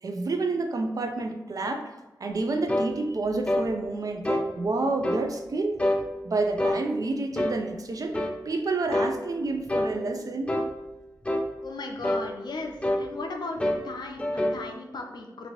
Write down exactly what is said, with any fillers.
Everyone in the compartment clapped, and even the T T paused for a moment. Wow, that skill! By the time we reached the next station, people were asking him for a lesson. Oh my god, yes. And what about the time a tiny puppy